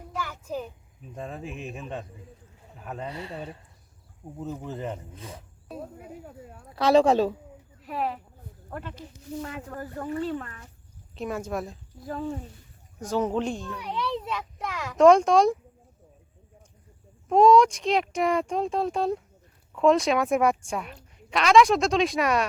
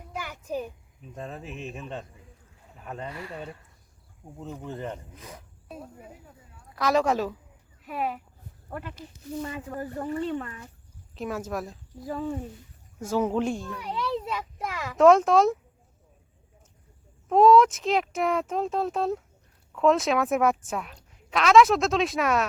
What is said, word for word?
দাঁড়া দেখি এখানটা আসবে হালা নেই তারপরে উপরে উপরে যাওয়া নেই কালো কালো হ্যাঁ ওটা কি মাছ বলে জঙ্গলি মাছ কি মাছ বলে জঙ্গলি জঙ্গলি এই যে একটা তোল তোল পুচ কি একটা তোল তোল তোল খোলসে মাছের বাচ্চা কাদা শুদ্ধ তুলিস না